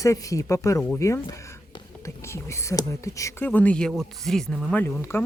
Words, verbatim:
Це фі паперові. Такі ось серветочки. Вони є от з різними малюнками.